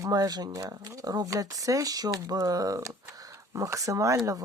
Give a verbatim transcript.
обмеження, роблять все, щоб максимально